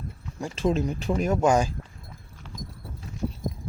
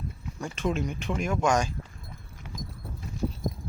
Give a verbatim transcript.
મીઠુડી મીઠુડી હો ભાઈ.